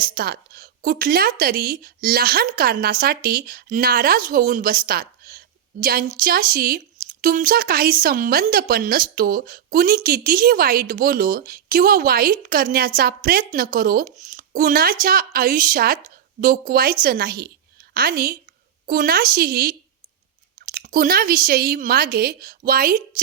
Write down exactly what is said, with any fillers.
असतात. कुठल्या तरी लहान कारणासाठी नाराज होऊन बसतात, ज्यांच्याशी तुमचा काही संबंध पण नसतो. कुणी कितीही वाईट बोलो किंवा वाईट करण्याचा प्रयत्न करो, कुणाच्या आयुष्यात डोकवायचं नाही आणि कुणाशीही कुणाविषयी मागे वाईट